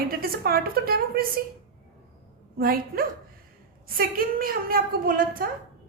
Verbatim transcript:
That is a part of the democracy, right ना. Second में हमने आपको बोला था